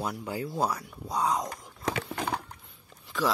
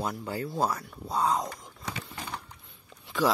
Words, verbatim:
one by one. Wow. Good.